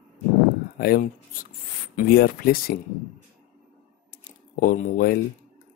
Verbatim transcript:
I am we are placing our mobile